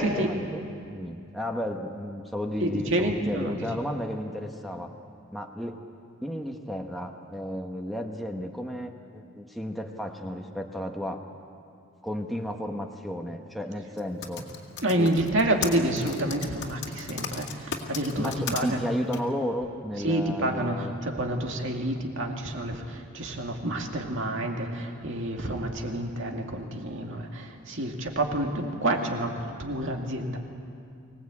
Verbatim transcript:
Ah, beh, stavo di, Sì, stavo dicevi? No, dicendo, no, c'è una dicevi. domanda che mi interessava, ma le- in Inghilterra eh, le aziende come eh, si interfacciano rispetto alla tua continua formazione? Cioè, nel senso, No, in eh, Inghilterra tu devi assolutamente formarti sempre, addirittura ma ti so- ti, ti pagano. aiutano loro nel, Sì, ti pagano, nel- cioè quando tu sei lì ti pa- ci sono, le f- ci sono mastermind e formazioni interne continue. Sì, c'è proprio, qua c'è una cultura aziendale